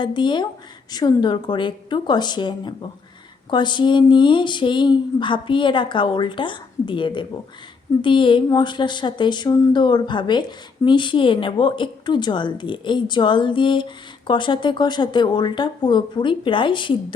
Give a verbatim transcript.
দিয়েও সুন্দর করে একটু কষিয়ে নেব। কষিয়ে নিয়ে সেই ভাপিয়ে রাখা ওলটা দিয়ে দেব। দিয়ে মশলার সাথে সুন্দরভাবে মিশিয়ে নেব একটু জল দিয়ে। এই জল দিয়ে কষাতে কষাতে ওলটা পুরোপুরি প্রায় সিদ্ধ